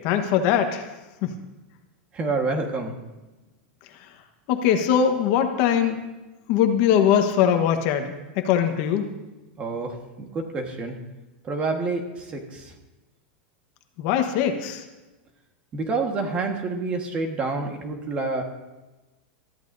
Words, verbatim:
Thanks for that. You are welcome. Okay, so what time would be the worst for a watch ad, according to you? Oh, good question. Probably six. Why six? Because the hands will be straight down, it would la-